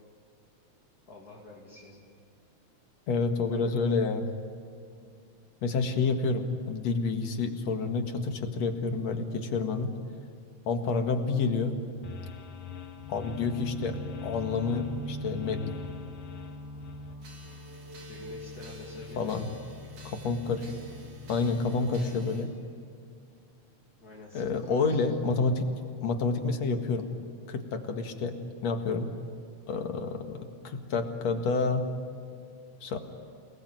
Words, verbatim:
Allah vergisi. Evet, o biraz öyle ya. Mesela şey yapıyorum. Hani dil bilgisi sorularını çatır çatır yapıyorum, böyle geçiyorum hemen. On paragraf bir geliyor. Abi diyor ki işte anlamı, işte metni Girmek istememese falan. giremiyor. Kafam karışıyor. Aynen, kafam karışıyor böyle. Aynen, Ee, sıkıntı o var. öyle matematik matematik mesela yapıyorum. kırk dakikada işte ne yapıyorum? Ee, kırk dakikada mesela